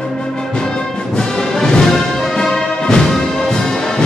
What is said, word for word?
(no speech)